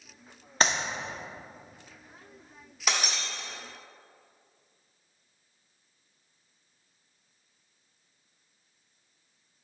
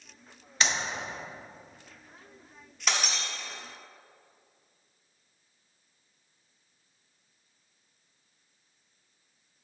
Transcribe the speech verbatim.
(no speech)